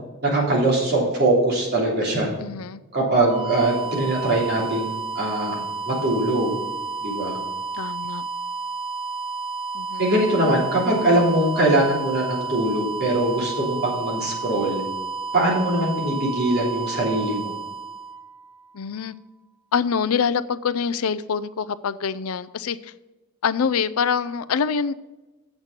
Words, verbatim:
Nakaka-lost of focus talaga siya Mhm. kapag, ah, trina-try nating, ah, matulog, 'di ba? Tama. Eh, Mhm. ganito naman, kapag alam mong kailangan mo na ng tulog pero gusto mo pang mag-scroll, paano mo naman pinipigilan yung sarili mo? Hmm. Ano, nilalapag ko na yung cellphone ko kapag ganyan. Kasi ano, eh, parang alam mo yun